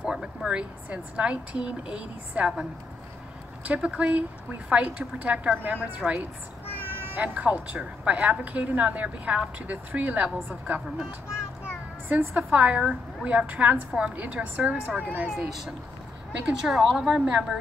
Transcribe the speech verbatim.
Fort McMurray since nineteen eighty-seven. Typically, we fight to protect our members' rights and culture by advocating on their behalf to the three levels of government. Since the fire, we have transformed into a service organization, making sure all of our members